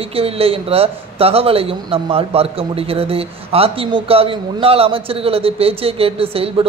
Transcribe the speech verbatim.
அளிக்கவில்லை என்ற தகவலையும் நம்மால் பார்க்க முடிகிறது. அதிமுகவின் முன்னாள் அமைச்சர்களது பேச்சை கேட்டு செயல்படும்